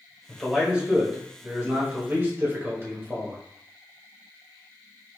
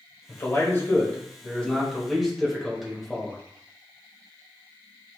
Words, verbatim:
If the light is good, there is not the least difficulty in following.